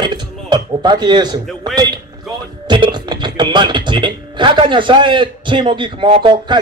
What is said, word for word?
Praise the Lord. Upaki Yesu. The way God deals with humanity, kaka Nyasaye timo gik moko